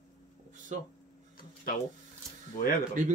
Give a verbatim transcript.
없어. 없다고? 뭐 해야 그럼? 리빙